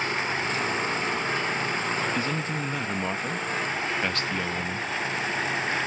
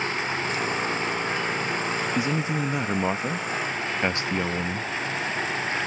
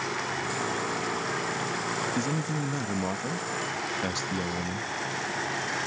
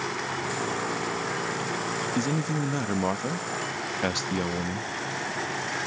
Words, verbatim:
"Is anything the matter, Martha?" asked the young woman.